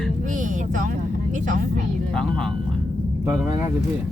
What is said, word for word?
มีสองมีสองห้องสองห้องตอนนั้นน่าจะพี่